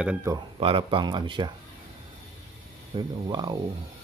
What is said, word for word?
Ganito, para pang ano siya. Wow.